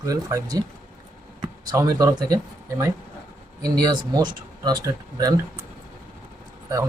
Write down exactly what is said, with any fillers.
Twelve five G শাওমির তরফ থেকে MI India's most trusted brand. এখন